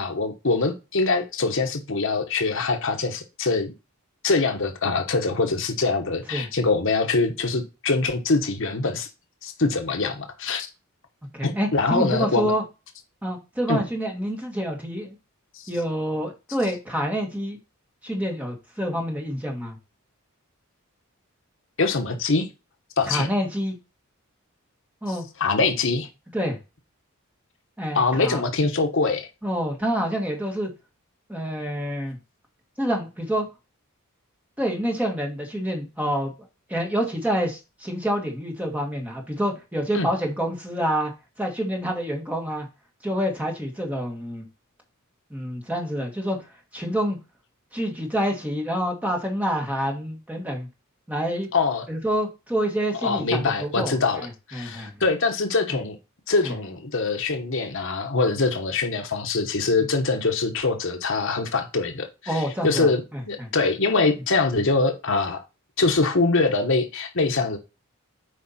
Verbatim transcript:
啊，我我们应该首先是不要去害怕这这这样的啊特征或者是这样的性格，我们要去就是尊重自己原本是是怎么样嘛。OK， 哎，然后呢，这么说啊，这方面训练，嗯、您之前有提有对卡内基训练有这方面的印象吗？有什么基？卡内基。哦，卡内基。对。哎、啊，没怎么听说过哎。哦，他好像也都是，呃，这种比如说对内向人的训练哦，呃，尤其在行销领域这方面啊，比如说有些保险公司啊，嗯、在训练他的员工啊，就会采取这种，嗯，这样子的，就是说群众聚集在一起，然后大声呐喊等等。来哦，比如说做一些心理哦，明白，我知道了。嗯嗯，对，但是这种这种的训练啊，或者这种的训练方式，其实真正就是作者他很反对的。哦，就是、嗯嗯、对，因为这样子就啊、呃，就是忽略了内内向